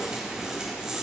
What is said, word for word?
(no speech)